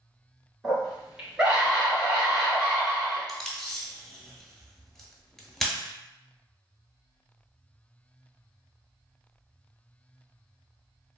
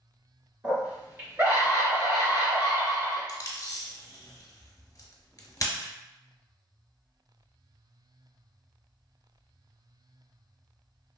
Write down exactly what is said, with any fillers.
(no speech)